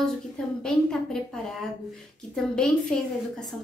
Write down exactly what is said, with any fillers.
que também está preparado, que também fez a educação